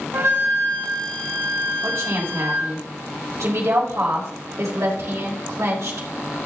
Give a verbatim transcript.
What chance have you?" Jimmie Dale paused, his left hand clenched.